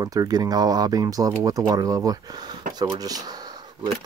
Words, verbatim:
Going through getting all I-beams level with the water leveler. So we're just lifting